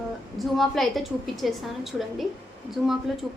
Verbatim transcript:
Zoom ఆప్లో అయితే చూపించేస్తాను చూడండి. జూమ్ ఆప్లో చూపి